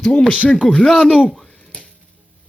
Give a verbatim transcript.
твою машинку глянув.